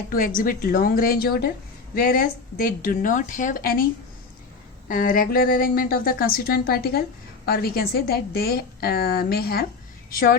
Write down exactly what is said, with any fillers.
to exhibit long range order, whereas they do not have any uh, regular arrangement of the constituent particle, or we can say that they uh, may have short